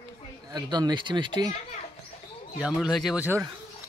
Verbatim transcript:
একদম মিষ্টি মিষ্টি জামরুল হয়েছে এবছর।